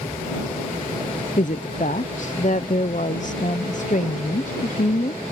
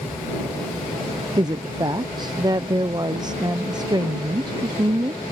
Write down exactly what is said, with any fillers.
Is it the fact that there was an estrangement between you?